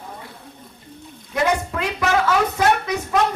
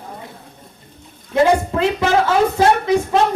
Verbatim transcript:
Let us prepare ourselves this